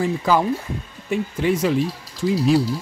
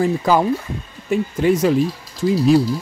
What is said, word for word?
M K um tem três ali, Twin Mill, né?